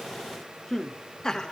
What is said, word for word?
Hmm.